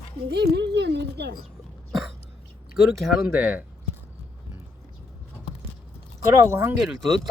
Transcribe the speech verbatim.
이게 무슨 일이야? 그렇게 하는데 그러고 한 개를 더